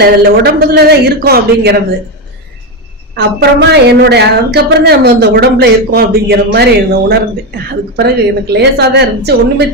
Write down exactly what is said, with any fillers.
உடம்புலதான் இருக்கும் அப்படிங்கிறது. அப்புறமா என்னுடைய அதுக்கப்புறம் தான் நம்ம அந்த உடம்புல இருக்கோம் அப்படிங்கிற மாதிரி உணர்ந்து அதுக்கு பிறகு எனக்கு லேசாதான் இருந்துச்சு. ஒண்ணுமே